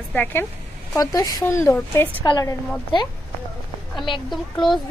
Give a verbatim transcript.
দেখেন কত সুন্দর পেস্ট কালারের মধ্যে। আমি একদম ক্লোজ